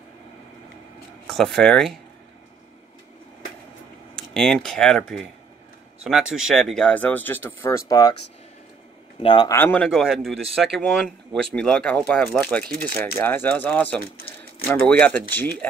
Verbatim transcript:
Clefairy, and Caterpie. So not too shabby, guys. That was just the first box. Now I'm gonna go ahead and do the second one. Wish me luck. I hope I have luck like he just had, guys. That was awesome. Remember, we got the G